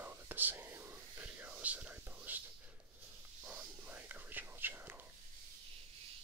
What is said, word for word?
know that the same videos that I post on my original channel